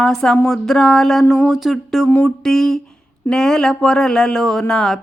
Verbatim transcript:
ఆ సముద్రాలను చుట్టుముట్టి నేల పొరలలో నా